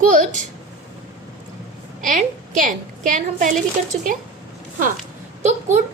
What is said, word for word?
could and can, can हम पहले भी कर चुके हैं, हाँ, तो कुड